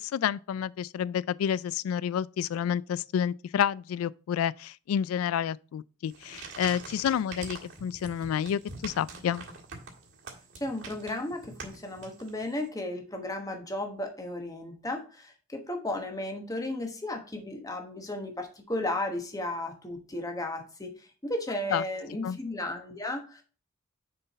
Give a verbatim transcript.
Stesso tempo a me piacerebbe capire se sono rivolti solamente a studenti fragili oppure in generale a tutti. Ehm, ci sono modelli che funzionano meglio che tu sappia? C'è un programma che funziona molto bene, che è il programma Job e Orienta, che propone mentoring sia a chi bi- ha bisogni particolari, sia a tutti i ragazzi. Invece in Fantastico. Finlandia